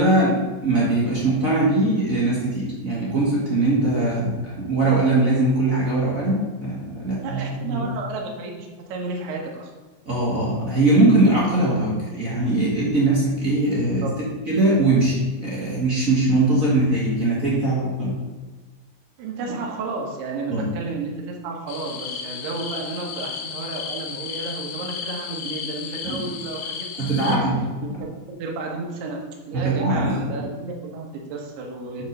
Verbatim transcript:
ما بيبقاش مقتنع بيه ناس كتير، يعني concept إن أنت ورقة وقلم لازم كل حاجة ورقة وقلم آآ لأ لأ، مش احسبها ورقة وقلم يا حبيبي، شوف هتعمل إيه في حياتك أصلًا. آه، آه، هي ممكن أعقل أو أتوكّل، يعني أ ادّي لنفْسك إيه، آآ بالضبط. step كده وامشي، آآ مش مش منتظر نتايج، النتايج تعب وبتاع. أنت اسعى وخلاص، يعني أنا آه. باتكلّم إن أنت تسعى وخلاص، مش جو بقى إن أنا أفضل أحسبها ورقة وقلم وأقول يا لهوي! طَب أنا كده هاعمل منين؟ ده أنا مش هاتجوّز لو حكيت لأهلي، هتتعقّد. مش هاسافر بعد مية سَنة، يا جماعة ما هتتعقّد. ده الدنيا كلّها هتتيسّر و